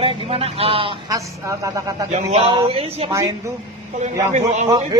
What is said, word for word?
Gimana uh, khas uh, kata-kata yang wow eh, siapa main sih? Tuh yang, yang wow, wow, wow.